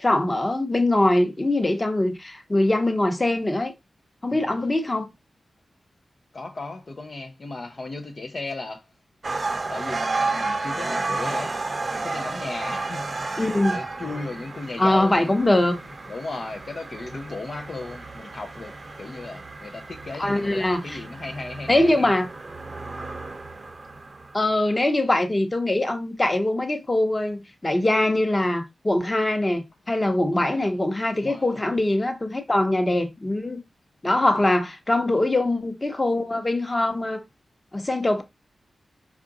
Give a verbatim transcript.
rộng ở bên ngoài, giống như để cho người người dân bên ngoài xem nữa ấy. Không biết là ông có biết không? có có tôi có nghe, nhưng mà hầu như tôi chạy xe là tại vì chưa có nhà cửa ấy, có trên cổng nhà Ừ. để chui vào những khu nhà Ờ, giàu. vậy cũng được. Đúng rồi, cái đó kiểu như đứng bộ mắt luôn, mình học được kiểu như là người ta thiết kế cho mình làm À, cái gì nó hay hay hay nếu như hay. mà ờ, nếu như vậy thì tôi nghĩ ông chạy vô mấy cái khu ờ, đại gia như là quận hai nè hay là quận bảy này. Quận hai thì Đúng cái rồi. khu Thảo Điền á tôi thấy toàn nhà đẹp. Ừ. Đó, hoặc là rong ruổi vô cái khu ờ, Vinhome ờ, Central